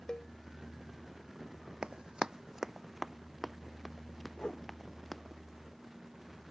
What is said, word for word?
(no speech)